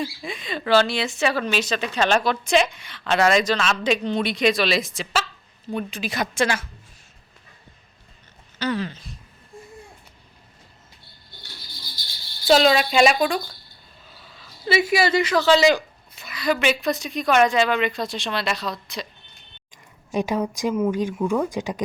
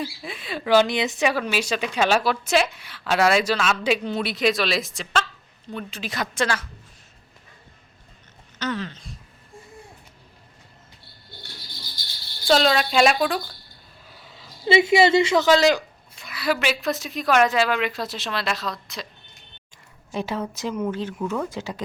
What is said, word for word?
রনি এসছে, এখন মেয়ের সাথে খেলা করছে, আর আরেকজন আর্ধেক মুড়ি খেয়ে চলে এসছে। পাক মুড়ি টুড়ি খাচ্ছে না। চলো ওরা খেলা করুক, দেখি আজ সকালে ব্রেকফাস্টে কি করা যায়, বা ব্রেকফাস্টের সময় দেখা হচ্ছে। এটা হচ্ছে মুড়ির গুঁড়ো, যেটাকে